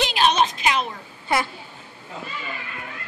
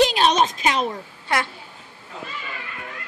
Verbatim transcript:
Dang it, I lost power. Ha.